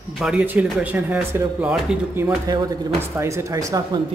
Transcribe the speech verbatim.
बड़ी अच्छी लोकेशन है। सिर्फ प्लाट की जो कीमत है वो तकरीबन सताईस से अट्ठाईस लाख बनती है।